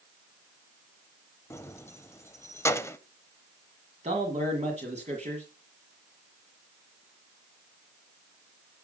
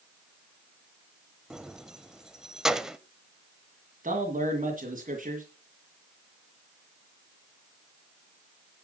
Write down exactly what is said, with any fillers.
Don't learn much of the scriptures.